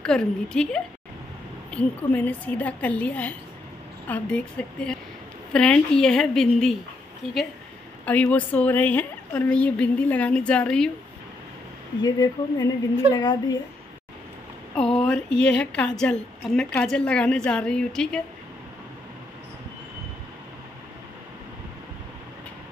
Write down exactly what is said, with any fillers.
करूँगी, ठीक है। इनको मैंने सीधा कर लिया है, आप देख सकते हैं फ्रेंड। ये है बिंदी, ठीक है। अभी वो सो रहे हैं और मैं ये बिंदी लगाने जा रही हूँ। ये देखो मैंने बिंदी लगा दी है। और ये है काजल, अब मैं काजल लगाने जा रही हूँ, ठीक है।